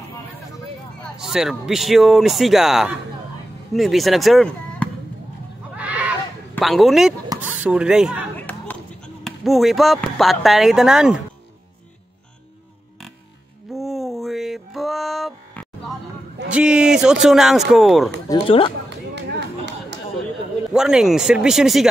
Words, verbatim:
Serbisyo ni Siga. Ini bisa nag-serve. Panggunit. Suday. Buhi pa. Patay na kitanan. Buhi pa. Jis, otso na ang score. Otso na. Warning, serbisyo ni Siga.